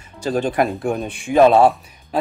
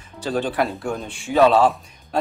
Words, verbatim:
这个就看你个人的需要了啊。